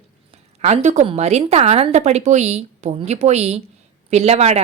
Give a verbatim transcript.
అందుకు మరింత ఆనందపడిపోయి పొంగిపోయి, పిల్లవాడా,